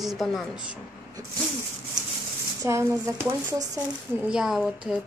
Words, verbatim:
Здесь банан еще. Чай у нас закончился. Я вот